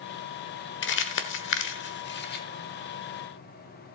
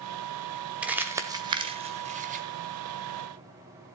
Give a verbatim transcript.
(no speech)